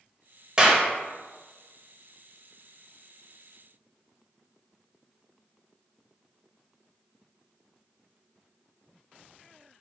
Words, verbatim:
(no speech)